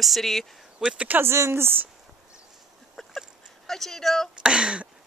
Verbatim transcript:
city with the cousins. Hi, Cheeto.